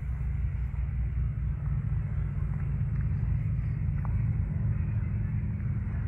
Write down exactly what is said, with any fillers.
(no speech)